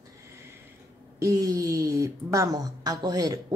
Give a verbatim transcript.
Y vamos a coger